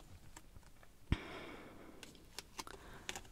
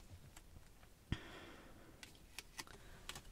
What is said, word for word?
(no speech)